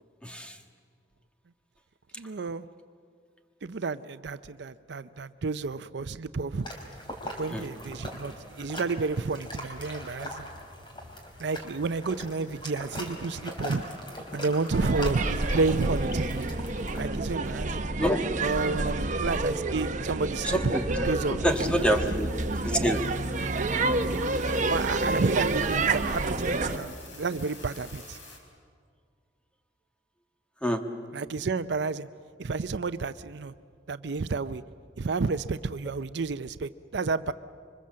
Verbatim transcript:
Uh, People that that that that that doze off or sleep off when they, they should not. It's usually very funny to me, very embarrassing. Like when I go to night vigil and see people sleep off and they want to follow, it's very funny to me. Like it's so embarrassing. No, Or when I'm in class, I see somebody it's not. sleep off, doze off. It's not. It's not their fault. It's you. Well, I, I feel like it's an habit. That's a very bad habit. Hmm. Like it's so embarrassing. If I see somebody that you know that behaves that way, if I have respect for you, I'll reduce the respect. That's how ba-